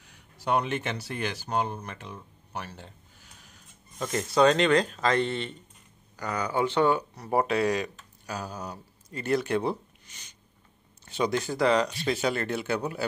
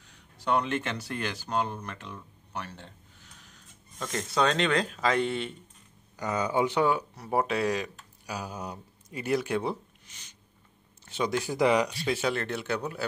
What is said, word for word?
So only can see a small metal point there. Okay, so anyway, I uh, also bought a uh, E D L cable. So this is the special E D L cable.